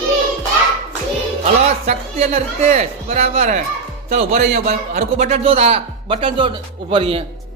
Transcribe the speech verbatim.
hello શક્તિ અને રીતેશ બરાબર ચાલો ઉભા રહીએ હરખું બટન જો બટન જો ઉપર અહીંયા